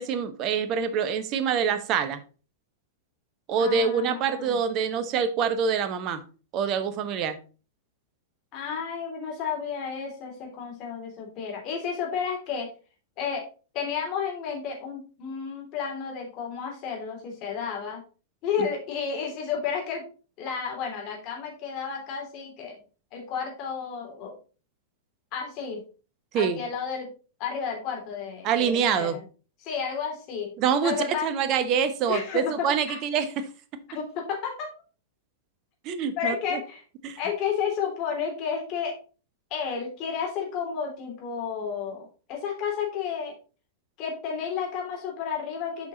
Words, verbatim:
eh, por ejemplo, encima de la sala o de una parte donde no sea el cuarto de la mamá o de algún familiar. Ay, no sabía eso, ese consejo de supiera. Y si supieras que eh, teníamos en mente un, un plano de cómo hacerlo, si se daba, y, y, y si supieras que la, bueno, la cama quedaba casi que el cuarto así, aquí al Sí, lado del, arriba del cuarto de, de mi alineado. mujer. Sí, algo así. No, La muchacha, verdad, no haga eso. Se supone que, que ya... pero es No que, te- es que se supone que es que él quiere hacer como tipo, esas casas que, que tenéis la cama súper arriba, que